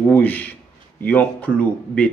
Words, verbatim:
rouge, yon clou bête.